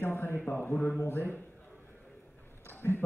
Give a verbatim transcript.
entraîné par Bruno Le Monzet.